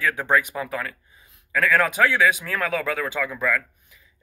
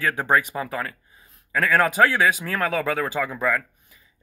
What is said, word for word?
get the brakes pumped on it. And, and I'll tell you this, me and my little brother were talking, Brad.